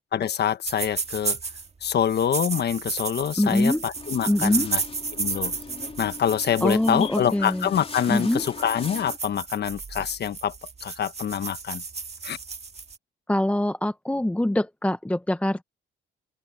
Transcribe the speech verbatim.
Pada saat saya ke Solo, main ke Solo, saya Mhm pasti makan mhm. nasi Cindo. Nah, kalau saya boleh tahu, Oh, kalau oke. Kakak makanan Mhm. kesukaannya apa? Makanan khas yang papa Kakak pernah makan? Kalau aku gudeg, Kak, Yogyakarta.